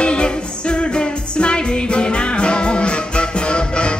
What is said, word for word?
Yes, sir, that's my baby now.